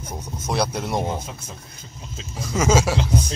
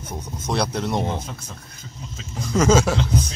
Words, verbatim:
そうそうそうやってるのをサクサク